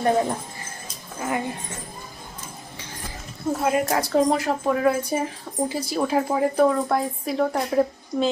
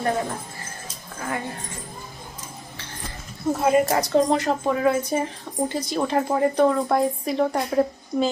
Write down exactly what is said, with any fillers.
সন্ধ্যাবেলা। আর ঘরের কাজকর্ম সব পড়ে রয়েছে। উঠেছি, ওঠার পরে তো রূপা এসেছিলো, তারপরে মেয়ে